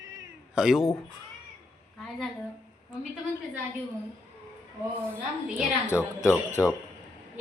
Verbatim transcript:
अयो काय झालं? मम्मी तर म्हणते जा घेऊन. हो जा म्हणते ये रांगोळी. चोप चोप चोप